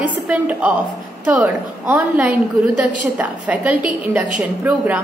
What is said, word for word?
participant of third online Guru Dakshata faculty induction program